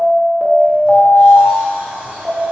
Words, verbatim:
(no speech)